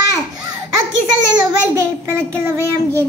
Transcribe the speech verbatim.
Aquí sale lo verde para que lo vean bien.